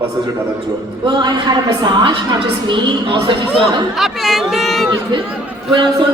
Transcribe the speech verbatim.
Massage balance. Well, I had a massage, not just me, also people. Happy ending! Well, so